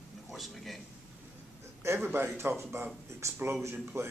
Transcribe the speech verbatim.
in the course of a game. Everybody talks about explosion play.